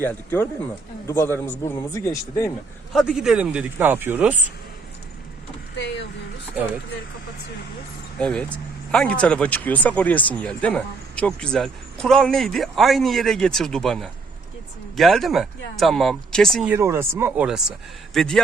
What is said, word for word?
Geldik, gördün mü? Evet. Dubalarımız burnumuzu geçti değil mi? Hadi gidelim dedik, ne yapıyoruz? D'yi alıyoruz. Evet. Törpüleri kapatıyoruz. Evet. Hangi tarafa çıkıyorsak oraya sinyal değil mi? Tamam. Çok güzel. Kural neydi? Aynı yere getir dubanı. Getirdim. Geldi mi? Geldi. Tamam. Kesin yeri orası mı? Orası. Ve diğer